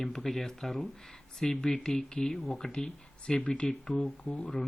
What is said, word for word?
ఎంపిక చేస్తారు. సిబిటికి ఒకటి, సిబిటి టూకు రెండు